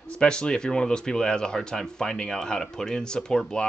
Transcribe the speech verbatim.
especially if you're one of those people that has a hard time finding out how to put in support blocks.